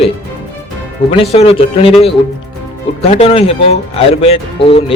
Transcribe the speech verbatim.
ଭୁବନେଶ୍ୱର ଜଟଣୀରେ ଉଦ୍ଘାଟନ ହେବ ଆୟୁର୍ବେଦ ଓ